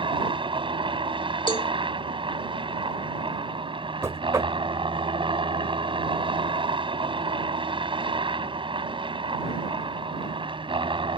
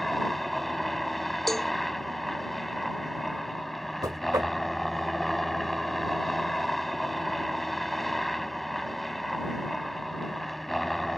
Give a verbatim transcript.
(no speech)